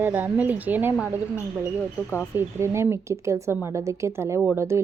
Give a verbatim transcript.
ಅದಾದಮೇಲೆ ಏನೇ ಮಾಡಿದ್ರು ನಂಗೆ ಬೆಳಗ್ಗೆ ಹೊತ್ತು ಕಾಫಿ ಇದ್ರೇ ಮಿಕ್ಕಿದ ಕೆಲಸ ಮಾಡೋದಕ್ಕೆ ತಲೆ ಓಡೋದು.